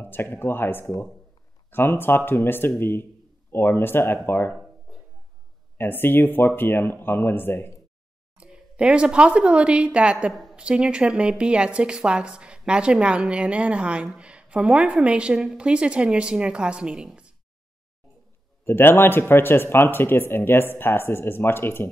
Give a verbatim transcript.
Technical High School. Come talk to Mister V or Mister Akbar, and see you four p m on Wednesday. There is a possibility that the senior trip may be at Six Flags, Magic Mountain, and Anaheim. For more information, please attend your senior class meetings. The deadline to purchase prom tickets and guest passes is March eighteenth.